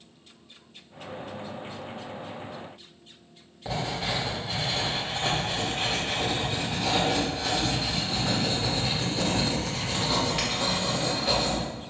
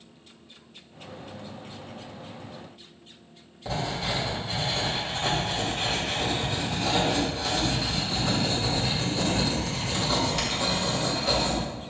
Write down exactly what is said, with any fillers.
(no speech)